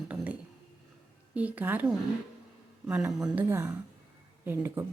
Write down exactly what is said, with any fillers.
ఉంటుంది. ఈ కారం మనం ముందుగా ఎండు కొబ్బరి